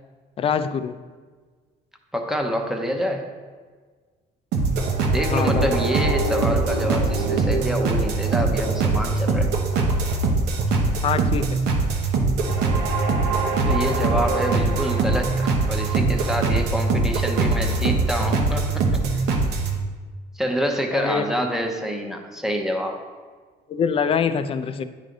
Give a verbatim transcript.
राजगुरु। पक्का लॉक कर दिया जाए? देख लो, मतलब ये सवाल का जवाब जिसने सही दिया वो नहीं देगा। अभी हम समान चल रहे हैं। हाँ ठीक है, तो ये जवाब है बिल्कुल गलत, और इसी के साथ ये कंपटीशन भी मैं जीतता हूँ। चंद्रशेखर आजाद है सही ना, सही जवाब। मुझे लगा ही था चंद्रशेखर।